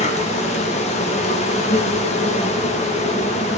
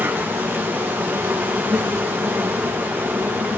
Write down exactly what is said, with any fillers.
(no speech)